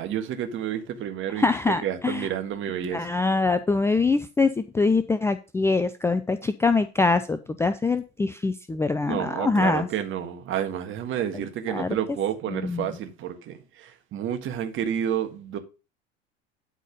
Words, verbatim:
Ah, yo sé que tú me viste primero y te quedaste admirando mi belleza. Nada, tú me viste y tú dijiste, aquí es, con esta chica me caso, tú te haces el difícil, ¿verdad? No, claro Ajá, que no. Además, déjame decirte que no te claro lo que puedo poner sí. fácil porque muchas han querido